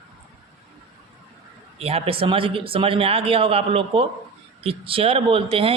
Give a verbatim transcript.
यहाँ पे समझ समझ में आ गया होगा आप लोग को कि चर बोलते हैं